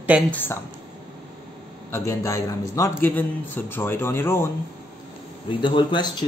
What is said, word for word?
tenth sum. Again, diagram is not given, so draw it on your own. Read the whole question.